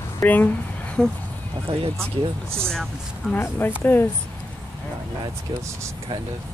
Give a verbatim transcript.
Ring. I thought you had skills. Let's see what happens. Not like this. I had skills, just kind of.